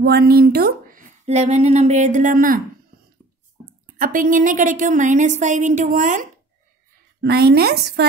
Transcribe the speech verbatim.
one into eleven நம்ம எழுதலாமா அப்ப இங்க என்ன கிடைக்கும் minus five into one minus five